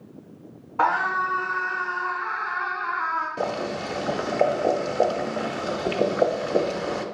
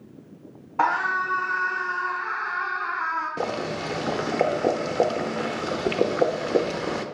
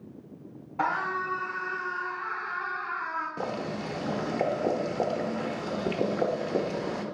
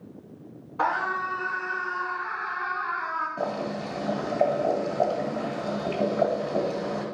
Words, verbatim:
(no speech)